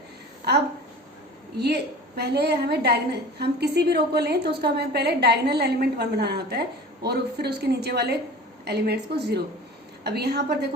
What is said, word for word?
अब ये पहले हमें डायगोनल, हम किसी भी रो को लें तो उसका हमें पहले डायगोनल एलिमेंट वन बनाना होता है और फिर उसके नीचे वाले एलिमेंट्स को जीरो। अब यहाँ पर देखो